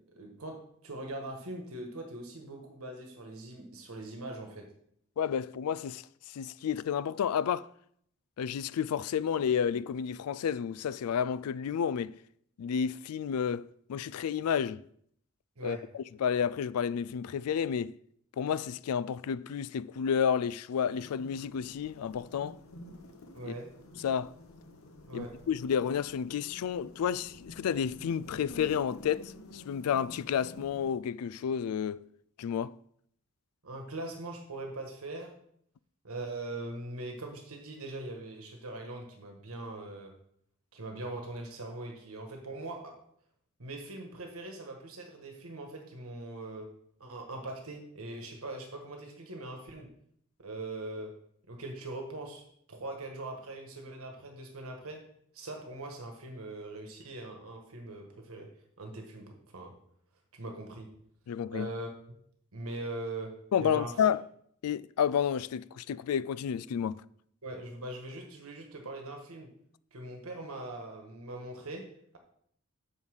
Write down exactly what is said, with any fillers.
Quand tu regardes un film, t'es- toi, tu es aussi beaucoup basé sur les, im- sur les images, en fait. Ouais, bah, pour moi, c'est ce c'est ce qui est très important. À part, euh, j'exclus forcément les, euh, les comédies françaises où ça, c'est vraiment que de l'humour, mais les films, euh, moi, je suis très image. Euh, Ouais. je vais parler, après, je vais parler de mes films préférés, mais pour moi, c'est ce qui importe le plus, les couleurs, les choix, les choix de musique aussi, important. Et tout Ouais. ça. Et du Ouais. coup, je voulais revenir sur une question. Toi, est-ce que tu as des films préférés en tête? Si tu peux me faire un petit classement ou quelque chose, euh, dis-moi. Un classement, je pourrais pas te faire. Euh, mais comme je t'ai dit, déjà, il y avait Shutter Island qui m'a bien, euh, qui m'a bien retourné le cerveau et qui, en fait, pour moi, mes films préférés, ça va plus être des films, en fait, qui m'ont euh, im- impacté. Et je sais pas, je sais pas comment t'expliquer, mais un film euh, auquel tu repenses trois, quatre jours après, une semaine après, deux semaines après, ça, pour moi, c'est un film euh, réussi et un, un film euh, préféré. Un de tes films, pr- enfin, tu m'as compris. J'ai compris. Euh, mais euh, Bon, en il y avait parlant de un film. ça, et... Ah, pardon, je t'ai je t'ai coupé, continue, excuse-moi. Ouais, je, bah, je vais juste, je voulais juste te parler d'un film que mon père m'a m'a montré.